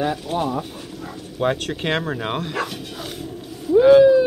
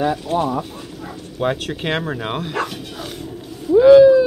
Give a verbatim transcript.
that off. Watch your camera now. Woo! Uh,